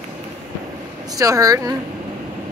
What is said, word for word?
Still hurting?